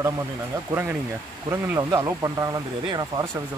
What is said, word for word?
இடம் பார்த்தீங்கன்னாங்க குரங்கணிங்க. குரங்கணியில் வந்து அலோவ் பண்ணுறாங்களான்னு தெரியாது, ஏன்னா ஃபாரஸ்ட் ஆஃபீஸர்